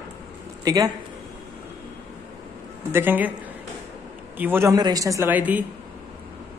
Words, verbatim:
ठीक है, देखेंगे कि वो जो हमने रेजिस्टेंस लगाई थी